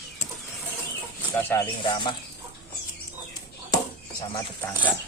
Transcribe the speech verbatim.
Kita saling ramah sama tetangga.